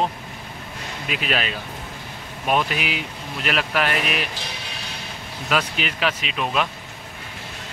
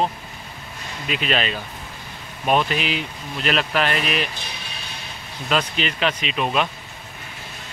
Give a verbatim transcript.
दिख जाएगा। बहुत ही मुझे लगता है ये दस केज का सीट होगा।